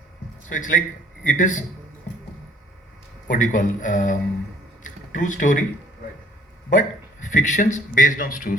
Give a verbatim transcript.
So it's like it is what do you call um, true story, right. But fictions based on true